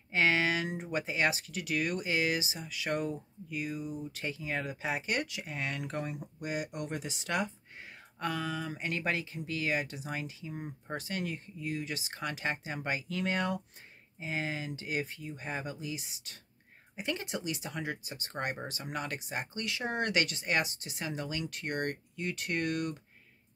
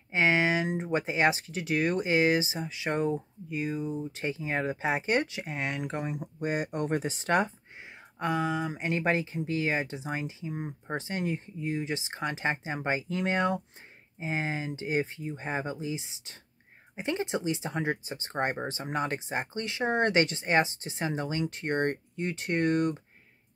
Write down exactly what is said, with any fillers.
And what they ask you to do is show you taking it out of the package and going with, over the stuff. Um, anybody can be a design team person. You, you just contact them by email. And if you have at least, I think it's at least one hundred subscribers. I'm not exactly sure. They just ask to send the link to your YouTube